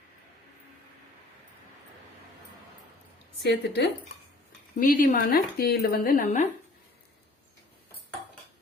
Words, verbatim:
சேர்த்துட்டு மீடியமான தீயில வந்து நம்ம